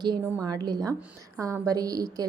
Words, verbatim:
ಏನು ಮಾಡಲಿಲ್ಲ. ಬರೀ ಈ ಕೆಲ